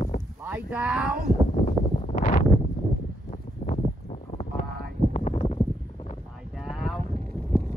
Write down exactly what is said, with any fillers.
Lie down.